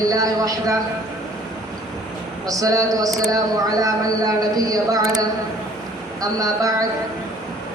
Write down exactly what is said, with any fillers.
لله وحده والصلاة والسلام على من لا نبي بعده أما بعد